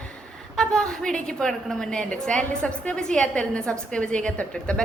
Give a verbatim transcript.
അപ്പോൾ വീഡിയോക്ക് ഇപ്പോൾ എടുക്കണ മുന്നേ എൻ്റെ ചാനൽ സബ്സ്ക്രൈബ് ചെയ്യാത്തവരുന്ന് സബ്സ്ക്രൈബ് ചെയ്യുക, തൊട്ടടുത്ത